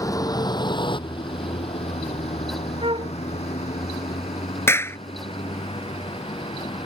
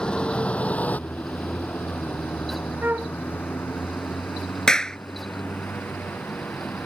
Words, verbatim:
(no speech)